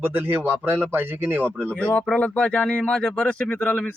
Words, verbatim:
बद्दल हे वापरायला पाहिजे की नाही वापरायला पाहिजे? वापरायलाच पाहिजे. आणि माझ्या बरेचसे मित्राला मी